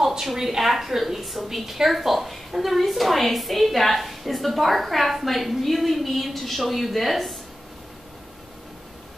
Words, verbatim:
to read accurately, so be careful. And the reason why I say that is the bar craft might really mean to show you this,